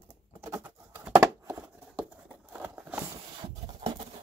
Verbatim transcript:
(no speech)